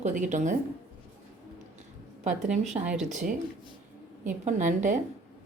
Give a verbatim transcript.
கொதிக்கிட்டோங்க. பத்து நிமிஷம் ஆயிடுச்சு. இப்போ நண்டை